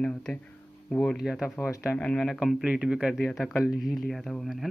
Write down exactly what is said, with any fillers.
होते वो लिया था फर्स्ट टाइम एंड मैंने कंप्लीट भी कर दिया था, कल ही लिया था वो मैंने।